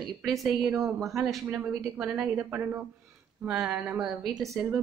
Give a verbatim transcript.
இப்படி செய்யணும், மகாலட்சுமி நம்ம வீட்டுக்கு வரனா இதை பண்ணணும், நம்ம வீட்டில் செல்வ